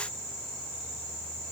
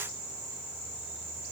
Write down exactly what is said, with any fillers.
(no speech)